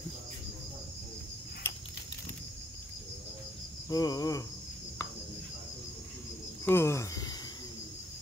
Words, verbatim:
Oh, oh. Oh.